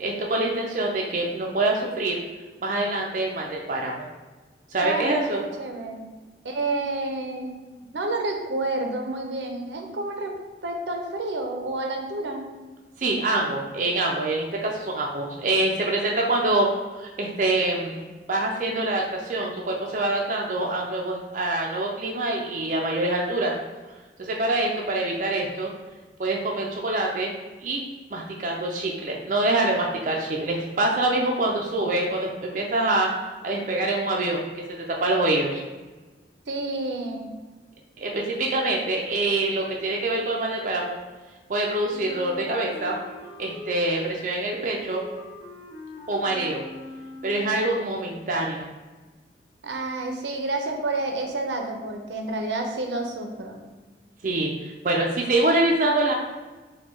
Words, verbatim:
Esto con la intención de que no pueda sufrir más adelante mal del páramo. ¿Sabes qué es eso? Eh, no lo recuerdo muy bien. ¿Es con respecto al frío o a la altura? Sí, ambos, en ambos, en este caso son ambos. Eh, se presenta cuando este, vas haciendo la adaptación, tu cuerpo se va adaptando a nuevo, a nuevo clima y a mayores alturas. Entonces para esto, para evitar esto, puedes comer chocolate y masticando chicle. No dejar de masticar chicles. Pasa lo mismo cuando subes, cuando empiezas a, a despegar en un avión, que se te tapan los oídos. Sí. Específicamente, eh, lo que tiene que ver con el mal del páramo puede producir dolor de cabeza, este, presión en el pecho o mareo, pero es algo momentáneo. Ay, sí, gracias por ese dato, porque en realidad sí lo sufro. Sí, bueno, si seguimos revisando la